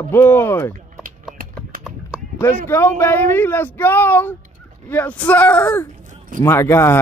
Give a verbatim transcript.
Boy. Let's go, baby. Let's go. Yes, sir. My God.